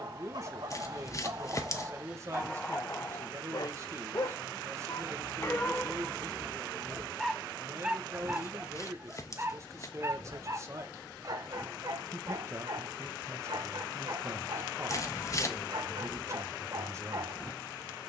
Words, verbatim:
Really sure. Better get size as quick. Better race speed. That's the way to get great racing revenue. And then you travel even greater distance just to stare at such a sight. He picked up his big pencil and a few pens to talk and say about the little fact of one's life.